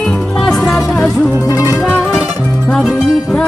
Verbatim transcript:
La strada giura, ma venita